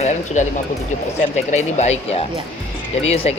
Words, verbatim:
Sekarang sudah lima puluh tujuh persen, saya kira ini baik ya. ya. Jadi saya